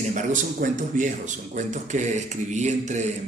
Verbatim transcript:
Sin embargo, son cuentos viejos, son cuentos que escribí entre